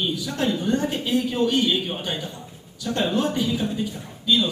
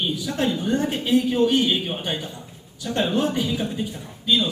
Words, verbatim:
社会にどれだけ影響いい影響を与えたか、社会をどうやって変革できたかっていうのを